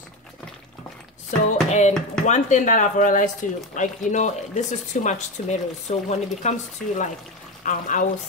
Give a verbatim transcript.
So, and one thing that I've realized too, like, you know, this is too much tomatoes. So when it becomes too, like, um, I will